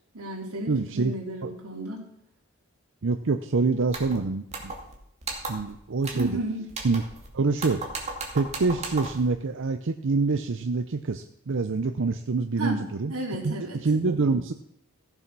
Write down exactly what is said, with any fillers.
Yani senin Dur, fikrin şey, nedir bu konuda? Yok yok, soruyu daha sormadım. Şimdi, o şeydi. Şimdi soru şu. kırk beş yaşındaki erkek, yirmi beş yaşındaki kız. Biraz önce konuştuğumuz birinci Ha, durum. evet İkinci, evet. ikinci durum